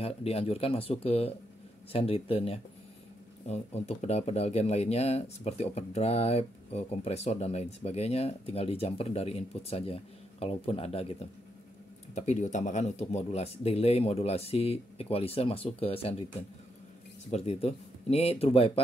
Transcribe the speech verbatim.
dianjurkan masuk ke send return ya. Untuk pedal-pedal gen lainnya seperti overdrive, kompresor dan lain sebagainya tinggal di jumper dari input saja kalaupun ada gitu. Tapi diutamakan untuk modulasi delay, modulasi, equalizer masuk ke send return. Seperti itu. Ini true bypass.